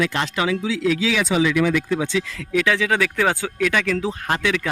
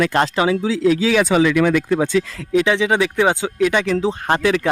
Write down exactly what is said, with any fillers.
কাজটা অনেক দূরই এগিয়ে গেছে অলরেডি, আমি দেখতে পাচ্ছি। এটা যেটা দেখতে পাচ্ছ এটা কিন্তু হাতের কাজ।